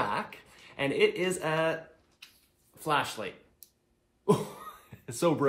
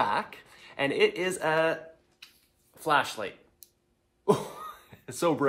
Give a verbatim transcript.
back, and it is a flashlight. It's so bright.